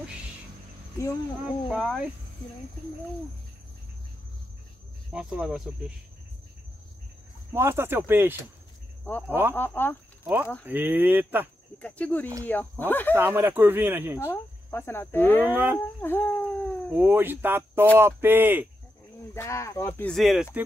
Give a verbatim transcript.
E um... Rapaz! O piranha comeu. Mostra lá agora seu peixe. Mostra seu peixe. Ó, ó, ó, ó. Ó, eita. Que categoria, ó. Ó, tamanho da curvina, gente. Ó, passa na tela. Turma, hoje tá top. Linda. Topzera.